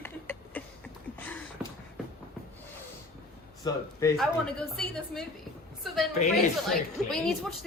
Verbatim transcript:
So basically, I want to go see this movie. So then my friends are like, we need to watch the